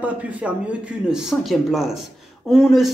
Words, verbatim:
pas pu faire mieux qu'une cinquième place. On ne